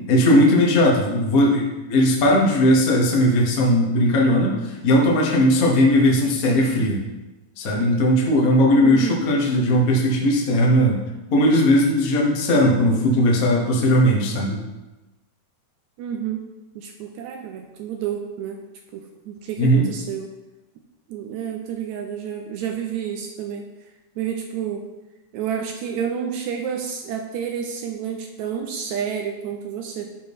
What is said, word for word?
É tipo muito imediato. Vou- eles param de ver essa, essa minha versão brincalhona e automaticamente só vem minha versão séria e fria, sabe? Então, tipo, é um bagulho meio chocante de uma perspectiva externa, como eles mesmos já me disseram quando eu fui conversar posteriormente, sabe? Uhum. Tipo, caraca, velho, tu mudou, né? Tipo, o que que Uhum. aconteceu? É, tô ligada, já, já vivi isso também. Porque, tipo, eu acho que eu não chego a, s- a ter esse semblante tão sério quanto você.